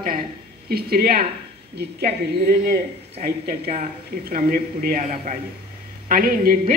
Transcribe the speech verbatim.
की स्त्रिया जितक्या हिरिरीने साहित्याच्या क्षेत्रामध्ये पुढे यायला पाहिजे आणि निर्भीड